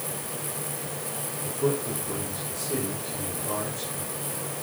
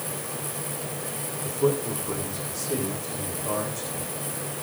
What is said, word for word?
The foot which brings the city to new parts